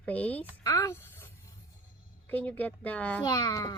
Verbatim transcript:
face? Can you get the... Yeah.